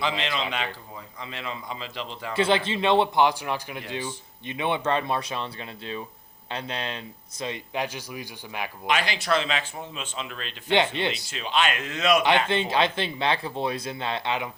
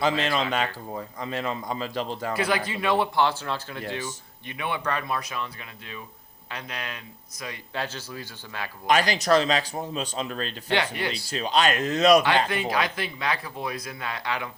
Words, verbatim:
I'm in on McAvoy. I'm in on. I'm gonna double down. Because like McAvoy. You know what Pasternak's gonna yes. do. You know what Brad Marchand's gonna do. And then, so that just leaves us with McAvoy. I think Charlie Mack's one of the most underrated defensemen yeah, in the league, too. I love McAvoy. I think, I think McAvoy is in that Adam